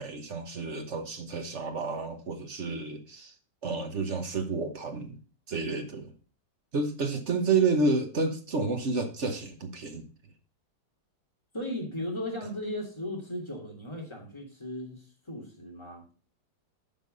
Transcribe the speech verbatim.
哎，像是它的蔬菜沙拉，或者是呃，就像水果盘这一类的。但而且但这一类的，但这种东西价价钱也不便宜。所以，比如说像这些食物吃久了，你会想去吃素食吗？